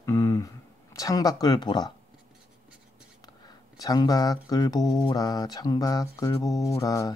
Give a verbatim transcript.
음, 창밖을 보라. 창밖을 보라, 창밖을 보라.